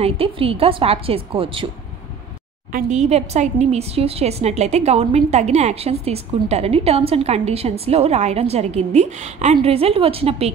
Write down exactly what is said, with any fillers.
అయితే ఫ్రీగా స్వాప్ చేసుకోవచ్చు. అండ్ ఈ వెబ్సైట్ని మిస్యూజ్ చేసినట్లయితే గవర్నమెంట్ తగిన యాక్షన్స్ తీసుకుంటారని టర్మ్స్ అండ్ కండిషన్స్లో రాయడం జరిగింది. అండ్ రిజల్ట్ వచ్చిన పిక్